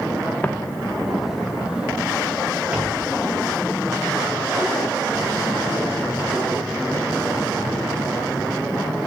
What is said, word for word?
(no speech)